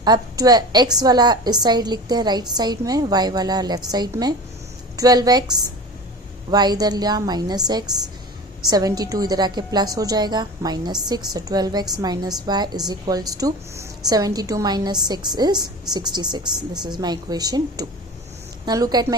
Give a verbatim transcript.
अब एक्स वाला इस साइड लिखते हैं राइट साइड में, वाई वाला लेफ्ट साइड में। ट्वेल्व एक्स, वाई इधर लिया माइनस एक्स, सेवेंटी टू इधर आके प्लस हो जाएगा minus six. Twelve x minus Y is equals to seventy-two minus six is sixty-six. This is my equation two. Now look at my